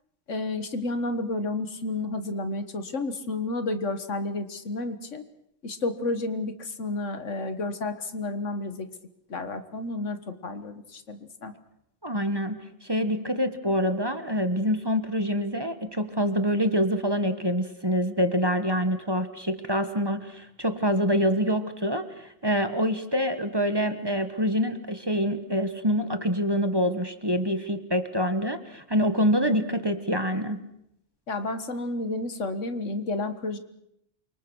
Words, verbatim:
Eee, işte, bir yandan da, böyle, onun sunumunu hazırlamaya çalışıyorum ve sunumuna da görseller yetiştirmem için, işte, o projenin bir kısmını, eee, görsel kısımlarından biraz eksiklikler var falan, onları toparlıyoruz, işte, biz de. Aynen. Şeye dikkat et bu arada, eee, bizim son projemize çok fazla böyle yazı falan eklemişsiniz dediler. Yani tuhaf bir şekilde aslında çok fazla da yazı yoktu. Eee, o işte böyle eee, projenin şeyin eee, sunumun akıcılığını bozmuş diye bir feedback döndü. Hani o konuda da dikkat et yani. Ya, ben sana onun nedenini söyleyeyim mi? Yeni gelen proje